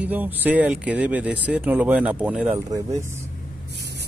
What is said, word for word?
sea el que debe de ser, no lo vayan a poner al revés.